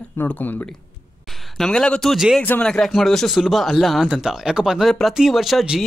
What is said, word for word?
ನೋಡ್ಕೊಂಬಂದ್ಬಿಡಿ. ನಮಗೆಲ್ಲ ಗೊತ್ತು J ಎಕ್ಸಾಮನ್ನು crack ಮಾಡೋದಷ್ಟು ಸುಲಭ ಅಲ್ಲ ಅಂತಂತ. ಯಾಕಪ್ಪ ಅಂತಂದರೆ ಪ್ರತಿ ವರ್ಷ ಜಿ